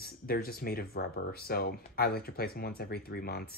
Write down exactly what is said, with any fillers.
They're just made of rubber, so I like to replace them once every three months.